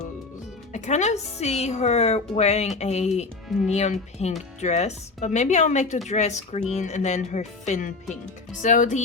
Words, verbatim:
I kind of see her wearing a neon pink dress, but maybe I'll make the dress green and then her fin pink. So the